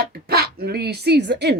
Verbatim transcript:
the pot and leave Caesar in